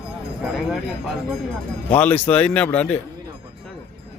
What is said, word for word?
పాలు ఇస్తుందా ఇన్నప్పుడు అంటే